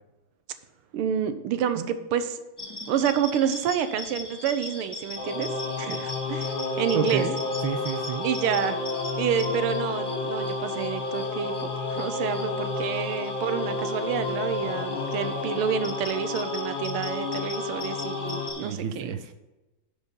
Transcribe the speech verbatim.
Mm, digamos que pues, o sea, como que no se sabía canciones de Disney, ¿sí me entiendes? En Ok, inglés. sí, sí, sí. Y ya, y de- pero no, no, yo pasé directo al K-pop. O sea, fue porque por una casualidad de la vida, que el pi- lo vi en un televisor de una tienda de televisores y no sé Dijiste qué. eso.